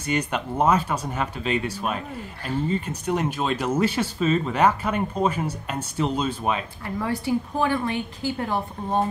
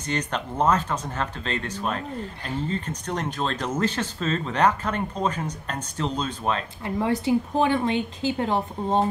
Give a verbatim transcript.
is that life doesn't have to be this no. way, and you can still enjoy delicious food without cutting portions and still lose weight. And most importantly, keep it off long